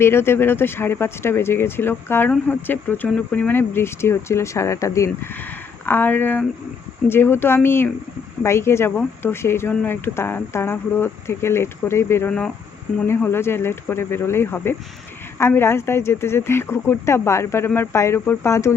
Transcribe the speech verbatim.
বেরোতে বেরোতে সাড়ে পাঁচটা বেজে গেছিলো, কারণ হচ্ছে প্রচণ্ড পরিমাণে বৃষ্টি হচ্ছিলো সারাটা দিন। আর যেহেতু আমি বাইকে যাব তো সেই জন্য একটু তাড়াহুড়ো থেকে লেট করেই বেরোনো মনে হলো যে লেট করে বেরোলেই হবে। আমি রাস্তায় যেতে যেতে কুকুরটা বারবার আমার পায়ের ওপর পা তুল